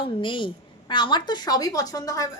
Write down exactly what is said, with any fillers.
নেই, মানে আমার তো সবই পছন্দ হয়,